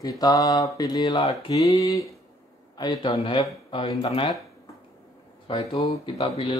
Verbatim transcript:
Kita pilih lagi I don't have uh, internet. Setelah itu kita pilih